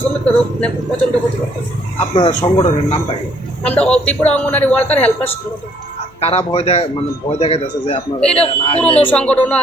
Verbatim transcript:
পছন্দ করতে পারতেছে। আপনার সংগঠনের নামটা কি? আমরা অল ত্রিপুরা অঙ্গনারী ওয়ার্কার হেল্পার সংগঠন। কারা ভয় দেয়, মানে ভয় দেখাইতেছে যে আপনার পুরনো সংগঠন